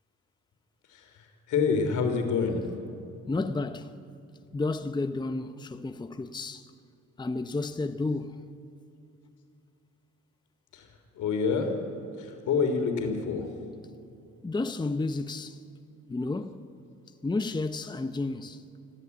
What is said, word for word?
Hey, how's it going? Not bad. Just to get done shopping for clothes. I'm exhausted though. Oh yeah? What were you looking for? Just some basics, you know, new shirts and jeans.